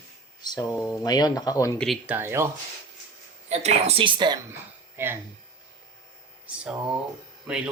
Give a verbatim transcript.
So, ngayon, naka-on-grid tayo. Ito yung system. Ayan. So, may